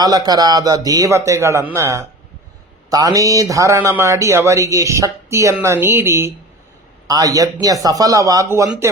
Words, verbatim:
ಪಾಲಕರಾದ ದೇವತೆಗಳನ್ನು ತಾನೇ ಧಾರಣ ಮಾಡಿ ಅವರಿಗೆ ಶಕ್ತಿಯನ್ನು ನೀಡಿ ಆ ಯಜ್ಞ ಸಫಲವಾಗುವಂತೆ